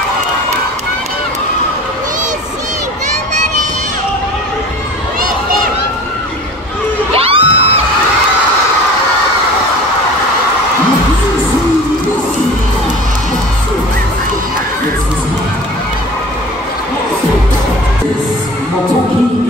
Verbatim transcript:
Motoki